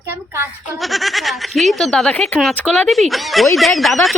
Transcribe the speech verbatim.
কি তোর দাদাকে কাঁচকলা দিবি? ওই দেখ দাদা